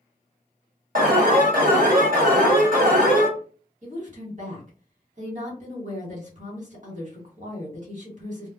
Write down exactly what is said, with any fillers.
He would have turned back had he not been aware that his promise to others required that he should persevere.